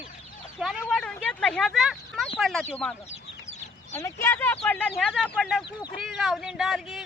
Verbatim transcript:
त्याने वाढून घेतला ह्याचा मग पडला तो माग आणि त्याचा पडला ह्याचा पडला कुकरी गावली डालगी